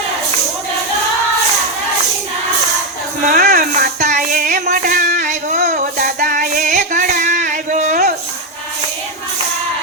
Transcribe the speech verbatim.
માતાએ મઢાવ્યો દાદાએ ઘડાવ્યો